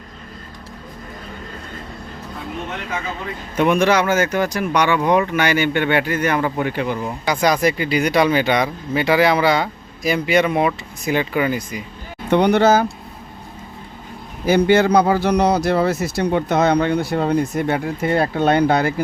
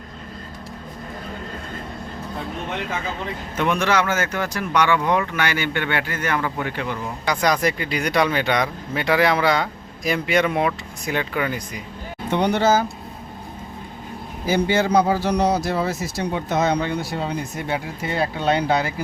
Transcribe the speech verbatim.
তো বন্ধুরা আপনারা দেখতে পাচ্ছেন বারো ভোল্ট নাইন এম্পিয়ার ব্যাটারি দিয়ে আমরা পরীক্ষা করব। কাছে আছে একটি ডিজিটাল মিটার, মিটারে আমরা এম্পিয়ার মোড সিলেক্ট করে নিছি। তো বন্ধুরা এম্পিয়ার মাপার জন্য যেভাবে সিস্টেম করতে হয় আমরা কিন্তু সেভাবে নিচ্ছি। ব্যাটারি থেকে একটা লাইন ডাইরেক্ট